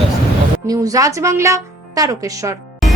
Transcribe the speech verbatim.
News আজ বাংলা, তারকেশ্বর।